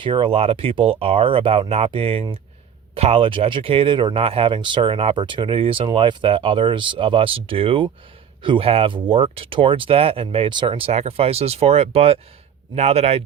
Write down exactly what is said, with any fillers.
hear a lot of people are about not being college educated or not having certain opportunities in life that others of us do who have worked towards that and made certain sacrifices for it. But now that I